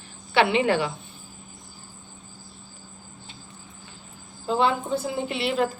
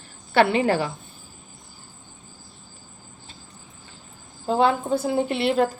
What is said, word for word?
करने लगा। भगवान को प्रसन्न करने के लिए व्रत